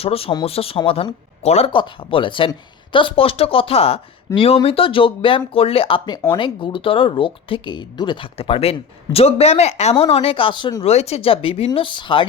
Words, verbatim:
ছোটো সমস্যার সমাধান করার কথা বলেছেন। তা স্পষ্ট কথা, নিয়মিত যোগব্যায়াম করলে আপনি অনেক গুরুতর রোগ থেকে দূরে থাকতে পারবেন। যোগব্যায়ামে এমন অনেক আসন রয়েছে যা বিভিন্ন শারীরিক